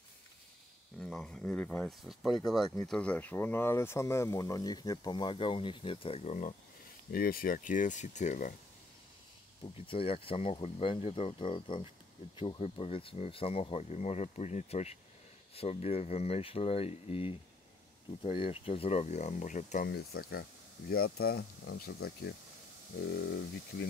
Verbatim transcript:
No, mieli Państwo, spolikować mi to zeszło, no ale samemu, no nikt nie pomagał, nikt nie tego, no jest jak jest i tyle. Póki co jak samochód będzie, to, to tam ciuchy powiedzmy w samochodzie, może później coś sobie wymyślę i tutaj jeszcze zrobię, a może tam jest taka wiata, tam są takie yy, wikliny.